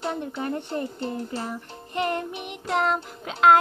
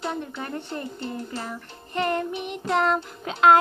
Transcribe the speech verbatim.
Thunder gonna shake the ground. Hand me down, but I